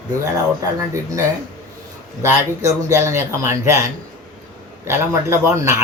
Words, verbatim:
दिव्याला होताना तिथनं गाडी करून द्यायला नाही एका माणसानं. त्याला म्हटलं भाऊ ना